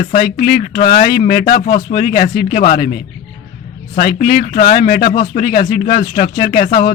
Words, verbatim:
Cyclic try metaphosphoric acid के बारे में। साइक्लिक ट्राई मेटाफॉस्फोरिक एसिड का स्ट्रक्चर कैसा होता है?